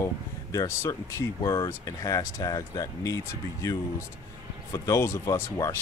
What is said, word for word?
There are certain keywords and hashtags that need to be used for those of us who are